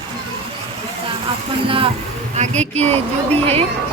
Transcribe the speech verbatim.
अपन आगे के जो भी है